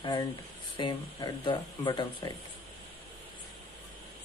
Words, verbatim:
and same at the bottom side.